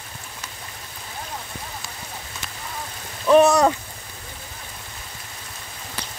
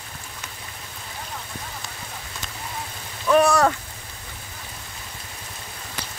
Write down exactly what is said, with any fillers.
Ô